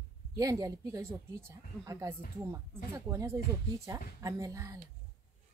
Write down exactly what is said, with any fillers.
Yeye ndiye alipiga hizo picha, mm -hmm. akazituma. Sasa mm -hmm. kuonyesha hizo picha amelala.